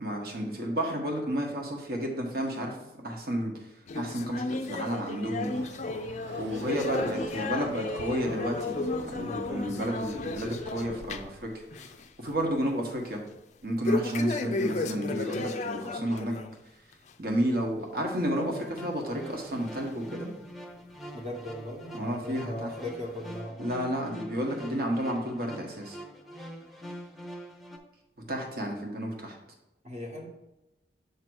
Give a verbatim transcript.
ما عشان في البحر بقول لك المية فيها صافية جدا، فيها مش عارف أحسن أحسن كام شاطئ في العالم عندهم. وهي بلد البلد بقت قوية دلوقتي، من البلد البلد القوية في أفريقيا. وفي برضه جنوب أفريقيا ممكن نروح شمال أفريقيا مثلا، العاصمة هناك جميلة. وعارف إن جنوب أفريقيا فيها بطاريق أصلا وتلج وكده. بجد والله؟ اه فيها تحت. لا لا بيقول لك الدنيا عندهم على طول برد أساسا. وتحت يعني في الجنوب تحت. هي حلوة.